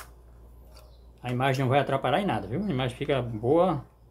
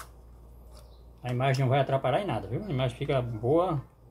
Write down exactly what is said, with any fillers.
A imagem não vai atrapalhar em nada, viu? A imagem fica boa